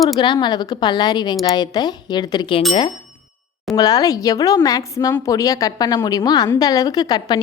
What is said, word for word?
நூறு கிராம் அளவுக்கு பல்லாரி வெங்காயத்தை எடுத்திருக்கேங்க. உங்களால் எவ்வளோ மேக்ஸிமம் பொடியாக கட் பண்ண முடியுமோ அந்த அளவுக்கு கட் பண்ணி